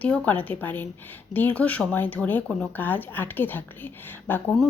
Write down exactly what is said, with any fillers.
ভর্তিও করাতে পারেন। দীর্ঘ সময় ধরে কোনো কাজ আটকে থাকলে বা কোনো